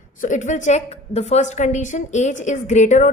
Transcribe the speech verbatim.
So it will check the first condition, age is greater or